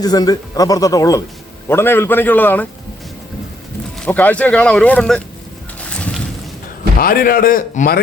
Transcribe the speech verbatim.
അഞ്ച് saint rubber തോട്ടം ഉള്ളത് ഉടനെ വിൽപ്പനയ്ക്കുള്ളതാണ്. അപ്പോൾ കാഴ്ചകൾ കാണാൻ ഒരുപാടുണ്ട്. ആര്യനാട് മര